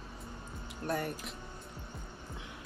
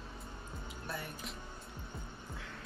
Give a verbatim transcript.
Like,